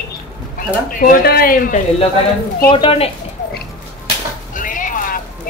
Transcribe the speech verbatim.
కదా ఫోటో ఏముంటది yellow colour ఫోటోనే